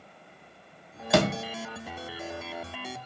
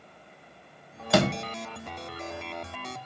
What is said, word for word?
(no speech)